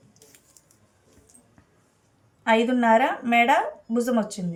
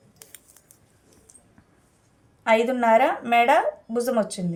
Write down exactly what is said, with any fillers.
ఐదున్నర మెడ భుజం వచ్చింది.